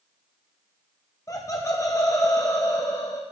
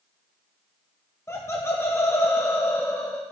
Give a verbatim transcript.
(no speech)